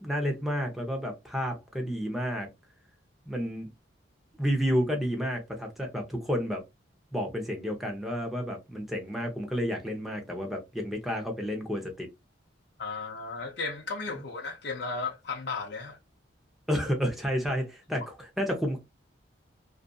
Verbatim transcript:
น่าเล่นมากแล้วก็แบบภาพก็ดีมากมันรีวิวก็ดีมากประทับใจแบบทุกคนแบบบอกเป็นเสียงเดียวกันว่าว่าแบบมันเจ๋งมากผมก็เลยอยากเล่นมากแต่ว่าแบบยังไม่กล้าเข้าไปเล่นกลัวจะติด อ่าเกมก็ไม่ถูกถูกนะเกมละพันบาทเลยฮะเออใช่ใช่แต่น่าจะคุ้ม